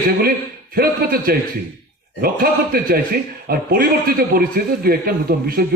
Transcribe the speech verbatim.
সেগুলি ফেরত পেতে চাইছি, রক্ষা করতে চাইছি, আর পরিবর্তিত পরিস্থিতিতে দু একটা নতুন বিষয়